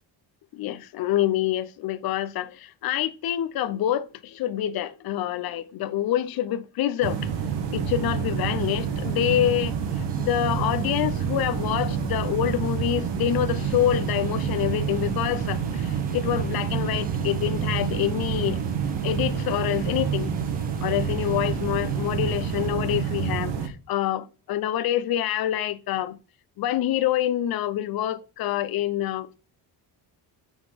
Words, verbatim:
Yes, maybe yes, because uh, I think uh, both should be there. Uh, like the old should be preserved; it should not be vanished. They, the audience who have watched the old movies, they know the soul, the emotion, everything. Because uh, it was black and white. It didn't had any edits or else anything, or else any voice mo- modulation. Nowadays we have. Uh, uh, nowadays we have like uh, one heroine uh, will work uh, in. Uh,